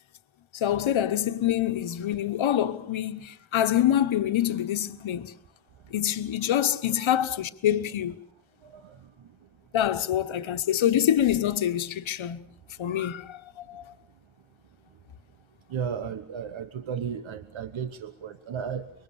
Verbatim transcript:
So I would say that discipline is really all of we as a human being we need to be disciplined. It should- it just it helps to shape you. That's what I can say. So discipline is not a restriction for me. Yeah, I, I, I totally I, I get your point, and I